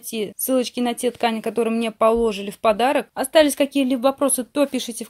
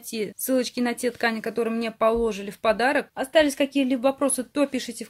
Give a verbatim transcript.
ссылочки на те ткани, которые мне положили в подарок. Остались какие-либо вопросы, то пишите в